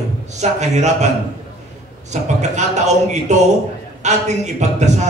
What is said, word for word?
sa kahirapan. Sa pagkakataong ito, ating ipagdasal